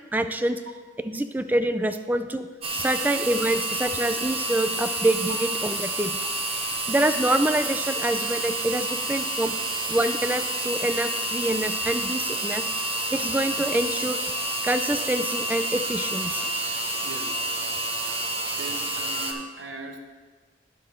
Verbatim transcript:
actions executed in response to certain events such as insert, update, delete on the tape. There is normalization as well, like it is different from one N F, two N F, three N F, and this N F. It's going to ensure consistency and efficiency. Yes. Then uh, as